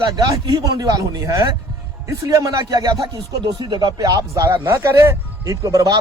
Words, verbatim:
गाह की ही boundary wall होनी है, इसलिए मना किया गया था कि इसको दूसरी जगह पे आप जाया न करें, ईंट को बर्बाद